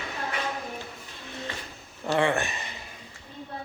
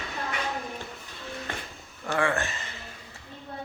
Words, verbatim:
All right.